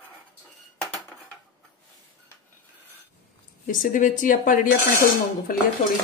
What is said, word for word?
इस दे विच ही आपां जिहड़ी अपने कोल मूंगफली है थोड़ी